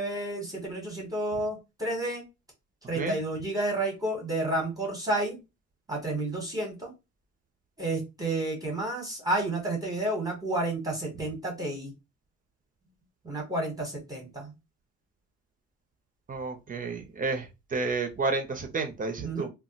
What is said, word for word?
siete mil ochocientos tres D, treinta y dos gigas de, Raico, de RAM Corsair a tres mil doscientos. Este, ¿qué más? Hay ah, una tarjeta de video, una cuarenta setenta Ti. Una cuarenta setenta. Ok, este, cuarenta setenta, dices mm. tú.